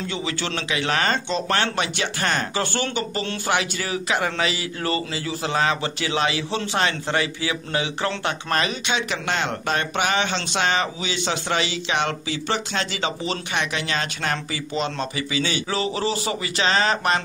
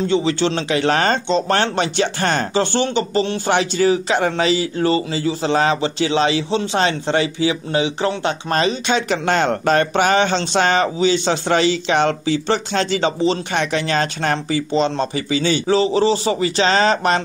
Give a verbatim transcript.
យុវជននិងកីឡាក៏បានបញ្ជាក់ថាក្រសួងកំពុងស្រាវជ្រាវករណីលោកនាយកសាលាវិទ្យាល័យហ៊ុនសែនសេរីភាពនៅក្រុងតាខ្មៅខេត្តកណ្ដាលដែលប្រើហិង្សាវាយសិស្សស្រីកាលពីព្រឹកថ្ងៃទីដប់បួនខែកញ្ញាឆ្នាំពីរពាន់ម្ភៃពីរនេះលោករស់សុខវិចារបាន